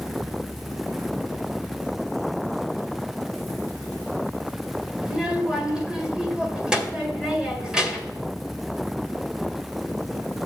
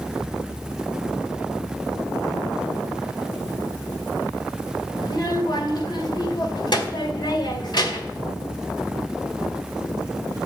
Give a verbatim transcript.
No one can pick up the